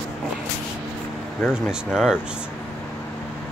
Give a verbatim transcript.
There's my snars.